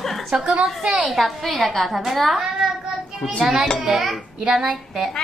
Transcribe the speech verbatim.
食物繊維たっぷりだから食べな。いらないっていらないって。